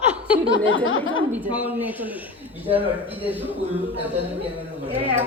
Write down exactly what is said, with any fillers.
nature ને કેમ બીજા હા નેચર બીજા અટકી દેશું ઉલ્લુ નજર કેમેરો